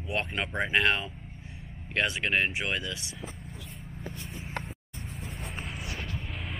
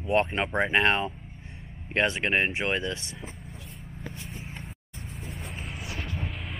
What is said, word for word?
walking up right now. You guys are going to enjoy this.